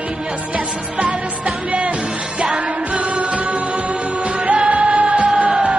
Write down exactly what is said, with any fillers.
Niños y a sus padres también. Canguro.